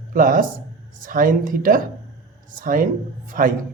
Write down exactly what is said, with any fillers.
Plus sine theta sine phi.